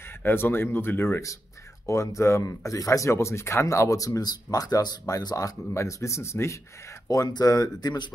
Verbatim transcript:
äh, sondern eben nur die Lyrics. Und ähm, also ich weiß nicht, ob er es nicht kann, aber zumindest macht er es meines Erachtens, meines Wissens nicht. Und äh, dementsprechend